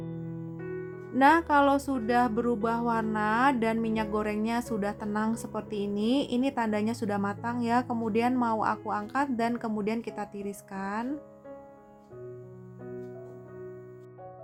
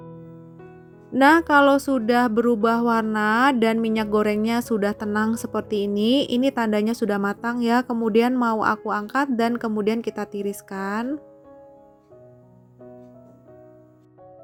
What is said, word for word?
Nah, kalau sudah berubah warna dan minyak gorengnya sudah tenang seperti ini, ini tandanya sudah matang ya. Kemudian mau aku angkat dan kemudian kita tiriskan.